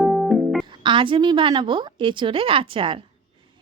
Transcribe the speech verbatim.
আজ আমি বানাবো এঁচোড়ের আচার।